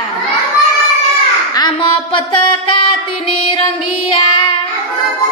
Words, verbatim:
आम पताका तिनी रंगिया।